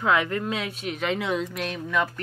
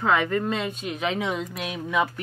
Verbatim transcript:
private message. I know this may not be